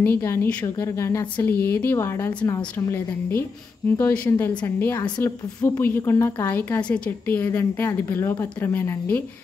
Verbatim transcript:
Honey కానీ sugar కానీ అసలు ఏది వాడాల్సిన అవసరం లేదండి. ఇంకో విషయం తెలుసండి, అసలు పువ్వు పుయ్యకుండా కాయ కాసే చెట్టు ఏదంటే అది బిల్వపత్రమేనండి.